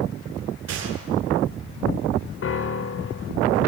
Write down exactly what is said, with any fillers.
(no speech)